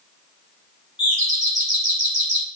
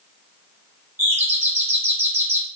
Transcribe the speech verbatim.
(no speech)